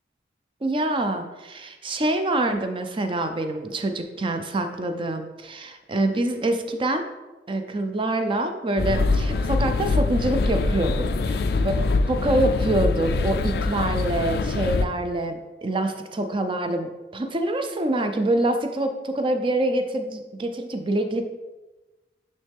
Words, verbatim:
Ya, şey vardı mesela benim çocukken sakladığım. Ee, biz eskiden e, kızlarla böyle sokakta satıcılık yapıyorduk. Böyle toka yapıyorduk o iplerle, şeylerle, lastik tokalarla. Hatırlarsın belki böyle lastik to tokaları bir araya getir getirince bileklik